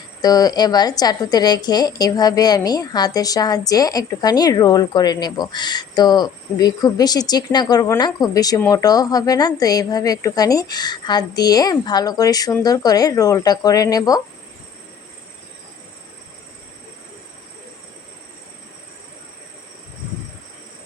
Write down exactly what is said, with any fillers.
তো এবার চাটুতে রেখে এভাবে আমি হাতের সাহায্যে একটুখানি রোল করে নেব। তো খুব বেশি চিকনা করব না, খুব বেশি মোটাও হবে না। তো এইভাবে একটুখানি হাত দিয়ে ভালো করে সুন্দর করে রোলটা করে নেব।